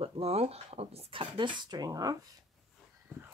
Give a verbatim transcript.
foot long. I'll just cut this string off.